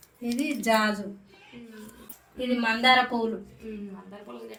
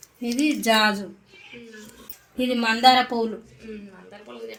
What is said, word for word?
ఇది జాజు, ఇది మందార పూలు. మందార పూలు